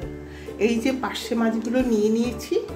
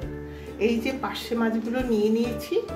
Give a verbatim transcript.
এই যে পার্শে মাছগুলো নিয়ে নিয়েছি,